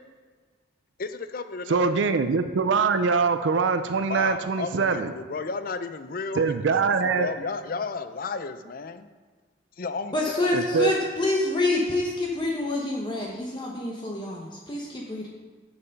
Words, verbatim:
Is it a covenant? So again, this Quran, y'all, Quran twenty-nine twenty-seven. Bro, y'all not even real. Says God has. Y'all, y'all are liars, man. To your own. But Swift, Swift, please read. Please keep reading what he read. He's not being fully honest. Please keep reading.